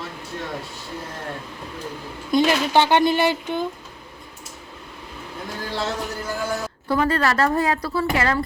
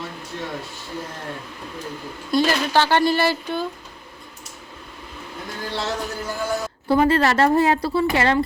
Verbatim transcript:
নিলে একটু টাকা নিলে একটু তোমাদের দাদা ভাই এতক্ষণ ক্যারাম